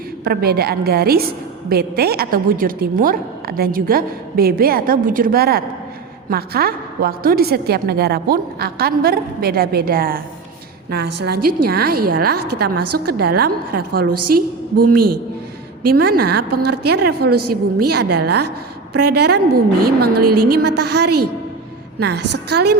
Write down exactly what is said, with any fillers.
perbedaan garis B T atau bujur timur dan juga B B atau bujur barat. Maka waktu di setiap negara pun akan berbeda-beda. Nah, selanjutnya ialah kita masuk ke dalam revolusi bumi, di mana pengertian revolusi bumi adalah peredaran bumi mengelilingi matahari. Nah, sekali